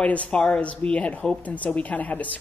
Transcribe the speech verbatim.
quite as far as we had hoped, and so we kind of had to